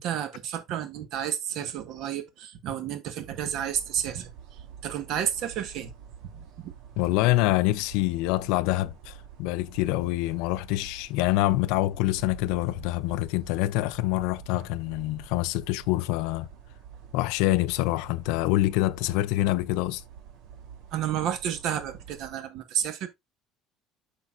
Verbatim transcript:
انت بتفكر ان انت عايز تسافر قريب، او ان انت في الاجازة عايز تسافر؟ انت كنت عايز تسافر فين؟ والله انا نفسي اطلع دهب. بقالي كتير قوي ما روحتش، يعني انا متعود كل سنه كده بروح دهب مرتين ثلاثه. اخر مره رحتها كان من خمس ست شهور، ف وحشاني بصراحه. انت قول لي كده، انت سافرت فين قبل كده اصلا؟ انا ما روحتش دهب قبل كده. انا لما بسافر